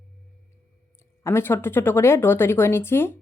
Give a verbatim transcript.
আমি ছোট্ট ছোট করে ডো তৈরি করে নিচ্ছি।